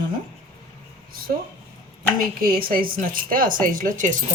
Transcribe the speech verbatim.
So మీకు ఏ size నచ్చితే ఆ సైజులో చేసుకోండి.